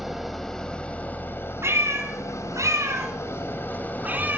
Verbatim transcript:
(no speech)